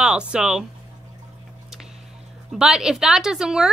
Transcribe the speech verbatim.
well. So, but if that doesn't work,